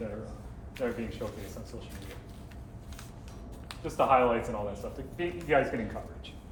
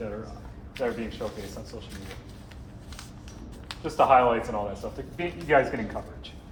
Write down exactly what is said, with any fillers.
that are, that are being showcased on social media. Just the highlights and all that stuff. You guys getting coverage.